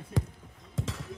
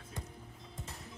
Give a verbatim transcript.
Gracias.